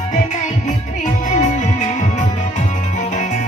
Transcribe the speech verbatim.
When I did